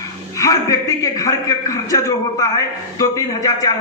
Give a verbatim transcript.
हर व्यक्ति के घर के खर्चा जो होता है दो तीन हजार चार